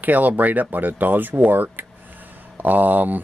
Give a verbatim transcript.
calibrate it, but it does work. Um,